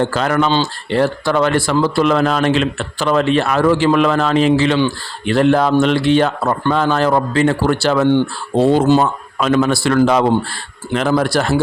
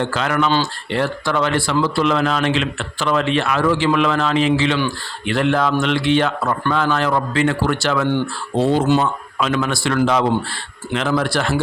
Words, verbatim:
കാരണം എത്ര വലിയ സമ്പത്തുള്ളവനാണെങ്കിലും എത്ര വലിയ ആരോഗ്യമുള്ളവനാണെങ്കിലും ഇതെല്ലാം നൽകിയ റഹ്മാനായ റബ്ബിനെ കുറിച്ച് അവൻ ഓർമ്മ അവൻ്റെ മനസ്സിലുണ്ടാകും. നേരെ മറിച്ച് അഹങ്കാരം